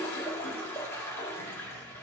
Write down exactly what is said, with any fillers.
(no speech)